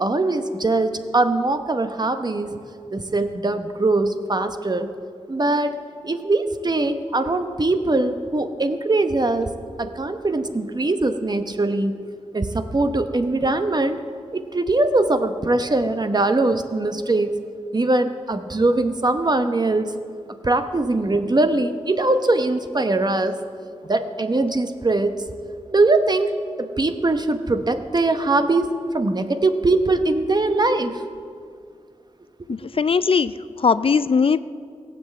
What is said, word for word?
always judge or mock our hobbies, the self doubt grows faster. But if we stay around people who encourage us, our confidence increases naturally. A supportive environment, it reduces our pressure and allows mistakes. Even observing someone else uh, practicing regularly, it also inspires us. That energy spreads. Do you think the people should protect their hobbies from negative people in their life? Definitely, hobbies need